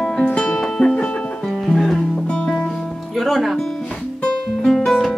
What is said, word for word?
Llorona.